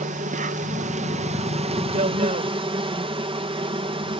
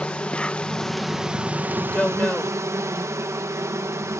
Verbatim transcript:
Go.